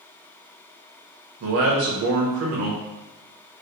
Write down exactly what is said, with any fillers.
The lad is a born criminal.